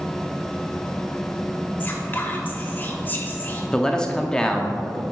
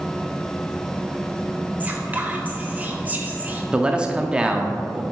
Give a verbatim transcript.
So let us come down